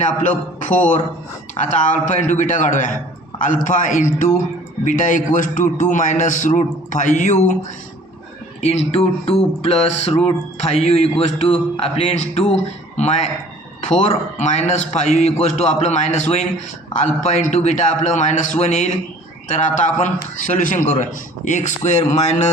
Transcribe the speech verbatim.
आपलं फोर. आता alpha into beta काढूया. Alpha into beta equals to to minus route five into two plus route five equals to आपले to my four minus five equals to आपलं minus होईल. Alpha into beta आपलं minus one येईल. तर आता आपण solution करूया. X square minus